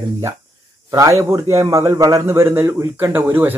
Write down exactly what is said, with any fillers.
ഇല്ല. പ്രായപൂർത്തിയായ മകൾ വളർന്നു വരുന്നതിൽ ഉത്കണ്ഠ ഒരു വശത്ത്.